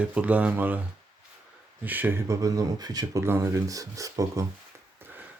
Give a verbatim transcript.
Je podlałem, ale dzisiaj chyba będą obficie podlane, więc spoko.